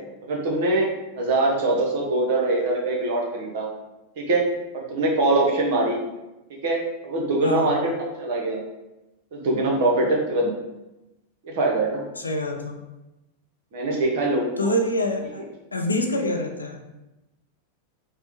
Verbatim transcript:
अगर तुमने हजार, चौदह सौ, दो हजार, एक हजार का एक लॉट खरीदा, ठीक है, और तुमने कॉल ऑप्शन मारी, ठीक है, वो दुगना मार्केट तक चला गया, तो दुगना प्रॉफिट है तुरंत। ये फायदा है ना। सही बात है। मैंने देखा है लोग तो ये एफडीज का क्या रहता है?